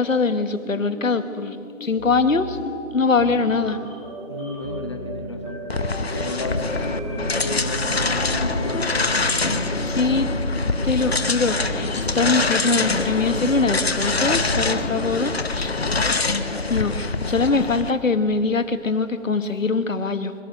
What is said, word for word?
pasado en el supermercado por cinco años, no va a oler a nada. No, verdad, tienes razón. Sí, te lo juro. Está mi firma y me hacen unas cosas para esta boda. No, solo me falta que me diga que tengo que conseguir un caballo.